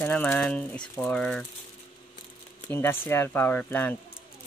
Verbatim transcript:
Ito naman is for industrial power plant.